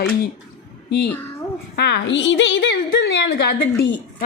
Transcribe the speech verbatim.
E E ആ ഇത് ഇത് ഇത് ഞാൻ അത് ഡി